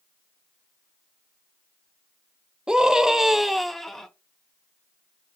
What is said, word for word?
(no speech)